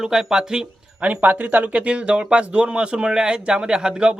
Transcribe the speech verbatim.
तालुका आहे पाथरी आणि पाथरी तालुक्यातील जवळपास दोन महसूल मंडळे आहेत, ज्यामध्ये हदगाव